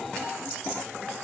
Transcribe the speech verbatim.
(no speech)